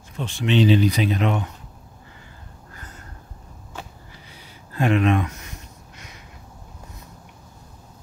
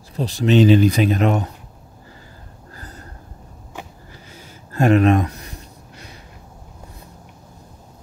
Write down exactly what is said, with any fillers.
Supposed to mean anything at all. I don't know.